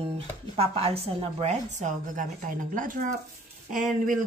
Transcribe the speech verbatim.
ipapaalsa na bread. So, gagamit tayo ng blood drop. And we'll